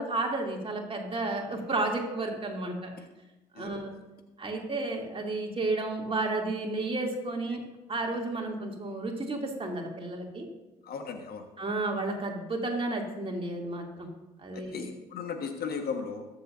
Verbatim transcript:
కాదది. చాలా పెద్ద ప్రాజెక్ట్ వర్క్ అనమాట. ఆ! అయితే అది చేయడం, వారది నెయ్యేసుకొని, ఆ రోజు మనం కొంచెం రుచి చూపిస్తాం గదా పిల్లలకి. అవునండి. అవును. ఆ! వాళ్ళకద్భుతంగా నచ్చిందండి అది మాత్రం. అది అయితే ఇప్పుడున్న డిజిటల్ యుగంలో